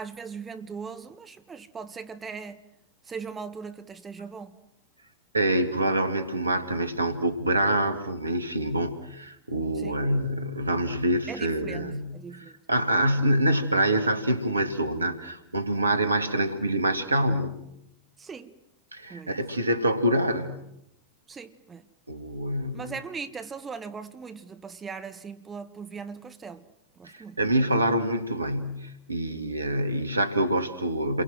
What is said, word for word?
às vezes ventoso, mas, mas pode ser que até seja uma altura que até esteja bom. É, e provavelmente o mar também está um pouco bravo, enfim, bom, o, Sim, eh, vamos ver é se. diferente, é diferente. há- há- nas praias há sempre uma zona onde o mar é mais tranquilo e mais calmo. Sim, não é É isso? preciso é procurar. Sim, é. O, Mas é bonito essa zona, eu gosto muito de passear assim pela, por Viana do Castelo. Gosto eh, a muito. mim falaram muito bem. E, eh, e já que eu gosto